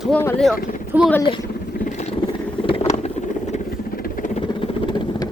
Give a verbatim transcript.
도망갈래요? 도망갈래?